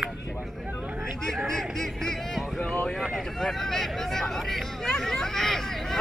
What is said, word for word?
Di, di, di, di. Oh, you're not going to